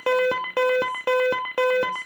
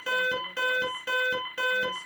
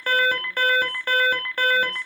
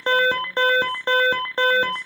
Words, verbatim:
(no speech)